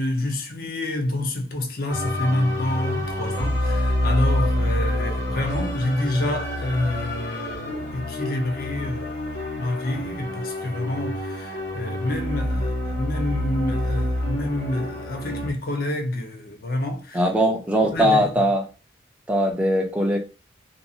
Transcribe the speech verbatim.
Je suis dans ce poste-là, ça fait maintenant trois ans. Alors, euh, vraiment, j'ai déjà euh, équilibré euh, ma vie parce que vraiment, euh, même, même, euh, même avec mes collègues, euh, vraiment, Ah bon, genre, t'as, t'as, t'as des collègues